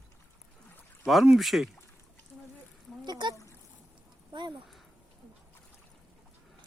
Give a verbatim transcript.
Var mı bir şey? Dikkat. Var mı?